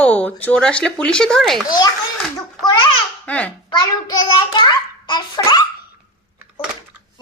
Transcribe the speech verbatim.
ও চোর আসলে পুলিশে ধরে এখন দুঃখ করে হ্যাঁ পার উঠে যায় তারপরে